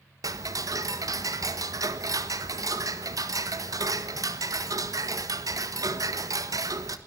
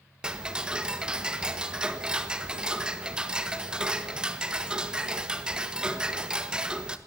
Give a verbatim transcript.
(no speech)